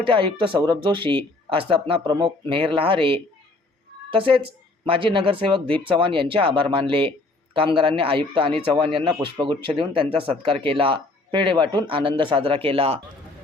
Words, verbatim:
आयुक्त सौरभ जोशी, आस्थापना प्रमुख मेहर लहारे तसेच माजी नगरसेवक दीप चव्हाण यांचे आभार मानले। कामगारांनी आयुक्त आणि चव्हाण यांना पुष्पगुच्छ देऊन त्यांचा सत्कार केला, पेढे वाटून आनंद साजरा केला।